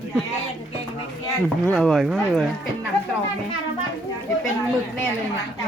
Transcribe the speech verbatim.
อร่อยมากเลยเป็นหนังกรอบไงจะเป็นหมึกแน่เลยเนี่ย